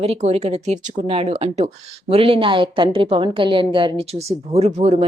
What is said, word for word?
ఎవరి కోరికను తీర్చుకున్నాడు అంటూ మురళీ నాయక్ తండ్రి పవన్ కళ్యాణ్ గారిని చూసి భోరు భోరు